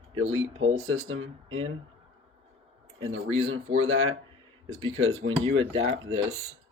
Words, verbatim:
elite pole system in. And the reason for that is because when you adapt this